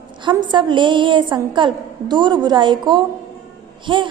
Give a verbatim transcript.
हम सब ले ये संकल्प दूर बुराई को है